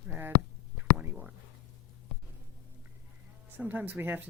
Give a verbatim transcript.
rad twenty-one. Sometimes we have to